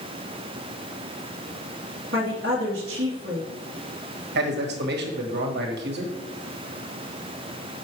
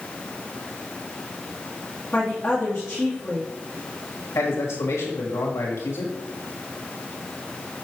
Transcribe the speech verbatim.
By the others chiefly. Had his exclamation been drawn by an accuser?